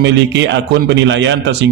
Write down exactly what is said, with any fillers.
memiliki akun penilaian tersinggung